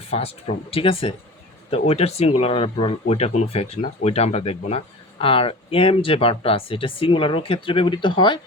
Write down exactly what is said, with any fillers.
First form, ঠিক আছে? তো ওইটার সিঙ্গুলার আর প্লুরাল ওইটা কোনো ফ্যাক্ট না, ওইটা আমরা দেখব না। আর এম যে ভার্বটা আছে এটা সিঙ্গুলারও ক্ষেত্রে ব্যবহৃত হয়